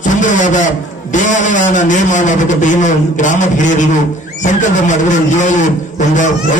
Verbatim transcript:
ಸುಂದರವಾದ ದೇವಾಲಯವನ್ನು ನಿರ್ಮಾಣ ಮಾಡಬೇಕಂತ ಏನು ಗ್ರಾಮದ ಹಿರಿಯರಿಗೂ ಸಂಕಲ್ಪ ಮಾಡಿದ್ರೆ ನಿಜವಾಗ್ಲೂ ಒಂದು